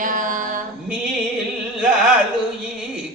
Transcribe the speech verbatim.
మేలాలు ఈ